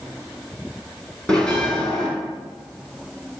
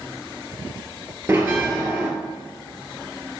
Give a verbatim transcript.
(no speech)